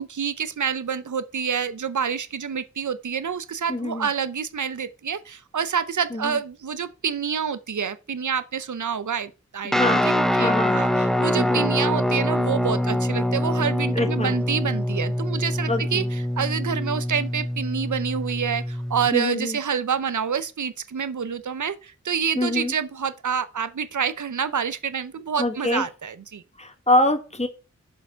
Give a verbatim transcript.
घी की स्मेल बन होती है, जो बारिश की जो मिट्टी होती है ना, उसके साथ हुँ, हुँ, वो हुँ। अलग ही स्मेल देती है और साथ ही साथ हुँ, अ, हुँ। वो जो पिनिया होती है, पिनिया आपने सुना होगा आई आई हाँ। थिंक कि हुँ, हुँ। हाँ, वो जो पिनिया होती है ना, वो बहुत अच्छी लगती है, वो हर विंटर में अच्छा। बनती ही बनती है। तो मुझे ऐसा लगता है ओके। कि अगर घर में उस टाइम पे पिन्नी बनी हुई है और हुँ, हुँ, जैसे हुँ। हलवा बना हुआ है स्वीट्स की मैं बोलूँ तो मैं, तो ये हुँ, दो हुँ। चीज़ें बहुत अ, आप भी ट्राई करना बारिश के टाइम पे बहुत ओके, मज़ा आता है। जी। ओके।